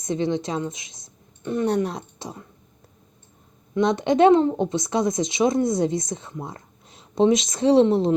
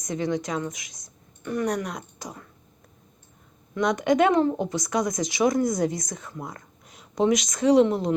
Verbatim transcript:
собі натямившись. Не надто. Над Едемом опускалися чорні завіси хмар. Поміж схилами луни